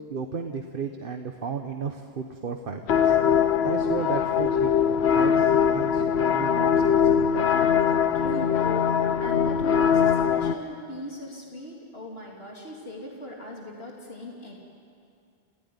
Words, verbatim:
He opened the fridge and found enough food for five days. I swear that fridge he hides things only moms can see. True, true. And that was especially piece of sweet. Oh my gosh, she saved it for us without saying anything.